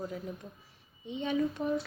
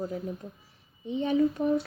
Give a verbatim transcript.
করে নেব। এই আলুর পরোটা